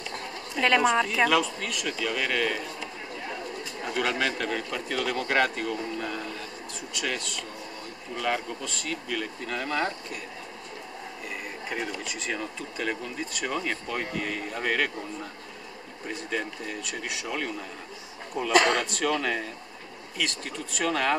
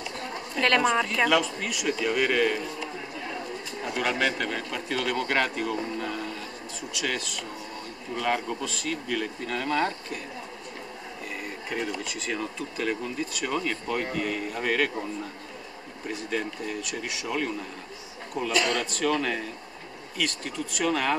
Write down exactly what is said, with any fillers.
delle Marche. L'auspicio è di avere naturalmente per il Partito Democratico un successo il più largo possibile qui nelle Marche, e credo che ci siano tutte le condizioni, e poi di avere con il Presidente Ceriscioli una collaborazione istituzionale